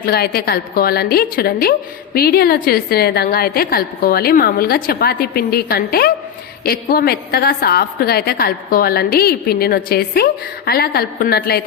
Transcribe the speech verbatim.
అయితే కలుపుకోవాలండి. చూడండి వీడియోలో చూసిన విధంగా అయితే కలుపుకోవాలి. మామూలుగా చపాతీ పిండి కంటే ఎక్కువ మెత్తగా సాఫ్ట్గా అయితే కలుపుకోవాలండి ఈ పిండిని వచ్చేసి. అలా కలుపుకున్నట్లయితే